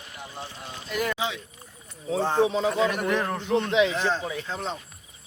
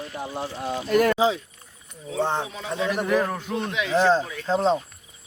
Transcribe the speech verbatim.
এটা আল্লাহর এই যে ভাই ওই তো মনে করেন রসুন দেয় হিসাব করে খাবলাও